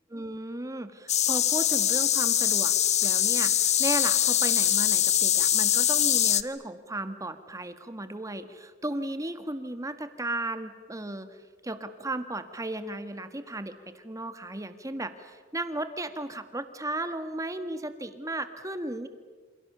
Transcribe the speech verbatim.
อืมพอพูดถึงเรื่องความสะดวกแล้วเนี่ยแน่ล่ะพอไปไหนมาไหนกับเด็กอะมันก็ต้องมีในเรื่องของความปลอดภัยเข้ามาด้วยตรงนี้นี่คุณมีมาตรการเอ่อเกี่ยวกับความปลอดภัยยังไงเวลาที่พาเด็กไปข้างนอกคะอย่างเช่นแบบนั่งรถเนี่ยต้องขับรถช้าลงไหมมีสติมากขึ้น